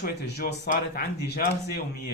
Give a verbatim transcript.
شوية الجوز صارت عندي جاهزة ومية